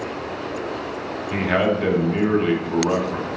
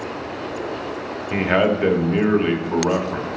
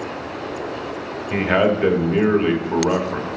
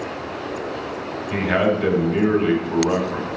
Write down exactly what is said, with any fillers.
He had them merely for reference.